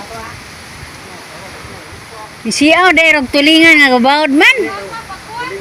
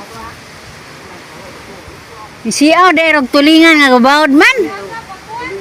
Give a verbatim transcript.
Isiaw, derog tulingan nga gabawod man.